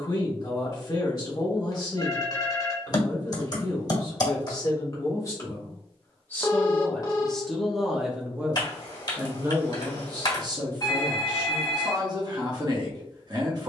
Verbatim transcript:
Queen, thou art fairest of all I see, and over the hills where the seven dwarfs dwell, Snow White is still alive and well, and no one else is so fair as she. Size of half an egg, and